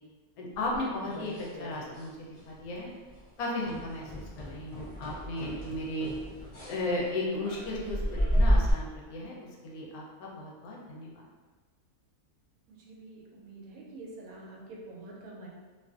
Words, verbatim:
आपने बहुत ही एक अच्छा रास्ता मुझे दिखा दिया है। काफ़ी हल्का महसूस कर रही हूँ। आपने जो मेरे अ, एक मुश्किल थी उसको इतना आसान कर दिया है, उसके लिए आपका बहुत-बहुत धन्यवाद। मुझे भी उम्मीद है कि ये सलाह आपके बहुत काम आए।